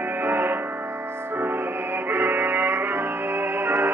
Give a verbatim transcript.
(no speech)